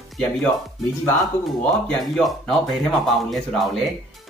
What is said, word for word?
ပြန်ပြီးတော့မေးကြည့်ပါကိုကိုရောပြန်ပြီးတော့เนาะဘယ်ထဲမှာပါဝင်လဲဆိုတာကိုလည်း